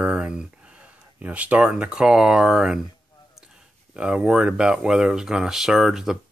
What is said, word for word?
and, you know, starting the car and uh, worried about whether it was going to surge the